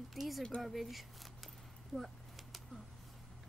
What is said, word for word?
These are garbage. What?